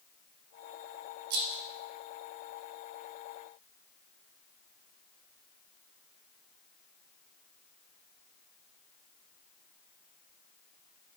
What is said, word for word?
(no speech)